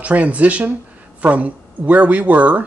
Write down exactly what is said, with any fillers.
transition from where we were